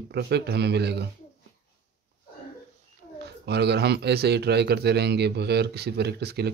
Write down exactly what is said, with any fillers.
Perfect हमें मिलेगा। और अगर हम ऐसे ही ट्राई करते रहेंगे बग़ैर किसी प्रैक्टिस के